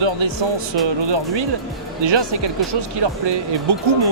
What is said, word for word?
L'odeur d'essence, l'odeur d'huile, déjà c'est quelque chose qui leur plaît. Et beaucoup